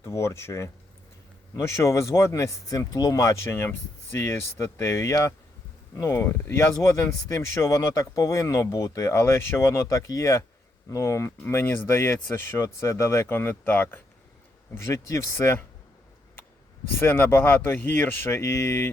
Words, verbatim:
творчої. Ну що, ви згодні з цим тлумаченням, з цією статтею? Я, ну, я згоден з тим, що воно так повинно бути, але що воно так є, ну, мені здається, що це далеко не так. В житті все, все набагато гірше, і